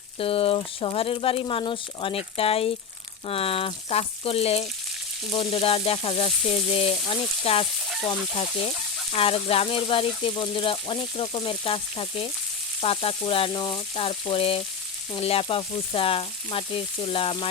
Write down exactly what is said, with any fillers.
তো শহরের বাড়ির মানুষ অনেকটাই কাজ করলে বন্ধুরা দেখা যাচ্ছে যে অনেক কাজ কম থাকে, আর গ্রামের বাড়িতে বন্ধুরা অনেক রকমের কাজ থাকে। পাতা কুড়ানো, তারপরে লেপা পুছা, মাটির চুলা,